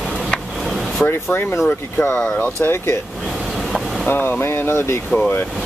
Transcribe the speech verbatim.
Freddie Freeman rookie card. I'll take it. Oh man, another decoy.